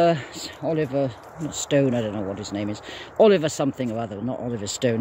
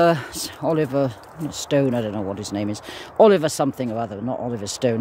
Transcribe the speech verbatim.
Uh, Oliver, not Stone, I don't know what his name is. Oliver something or other, not Oliver Stone.